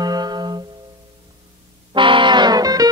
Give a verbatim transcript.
(no speech)